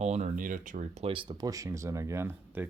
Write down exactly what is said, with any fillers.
owner needed to replace the bushings in again, they